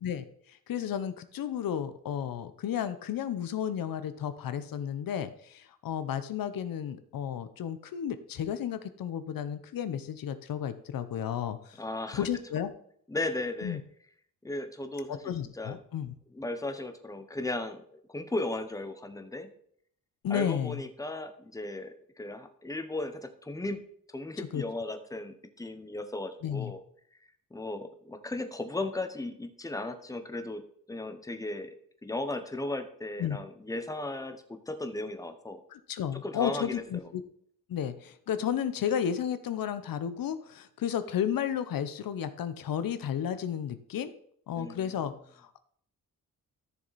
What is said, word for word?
네. 그래서 저는 그쪽으로 어 그냥, 그냥 무서운 영화를 더 바랐었는데 어 마지막에는 어 좀 큰 메 제가 생각했던 것보다는 크게 메시지가 들어가 있더라고요. 아 보셨어요? 그쵸. 음. 네네네. 예 저도 사실 어떠셨어요? 진짜 음. 말씀하신 것처럼 그냥 공포 영화인 줄 알고 갔는데 알고 네. 보니까 이제 그 하 일본 살짝 독립 그쵸, 독립 그렇죠. 영화 같은 느낌이었어 네. 가지고 뭐 막 크게 거부감까지 있진 않았지만 그래도 그냥 되게 그 영화관에 들어갈 네. 때랑 예상하지 못했던 내용이 나와서 그쵸. 쪼끔 어 저도 당황하긴 좀 했어요. 그 네. 그러니까 저는 제가 예상했던 거랑 다르고 그래서 결말로 갈수록 약간 결이 달라지는 느낌? 어 그래서 음.